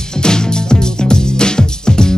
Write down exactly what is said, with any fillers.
(no speech)